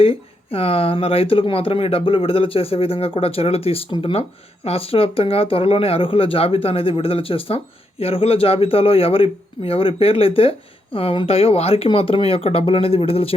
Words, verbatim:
రైతులకు మాత్రమే ఈ డబ్బులు విడుదల చేసే విధంగా కూడా చర్యలు తీసుకుంటున్నాం. రాష్ట్ర వ్యాప్తంగా త్వరలోనే అర్హుల జాబితా అనేది విడుదల చేస్తాం. ఈ అర్హుల జాబితాలో ఎవరి ఎవరి పేర్లు అయితే ఉంటాయో వారికి మాత్రమే ఈ యొక్క డబ్బులు అనేది విడుదల